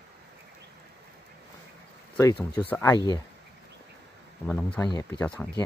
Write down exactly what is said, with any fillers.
这一种就是艾叶，我们农场也比较常见。